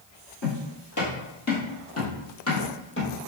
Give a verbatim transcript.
(no speech)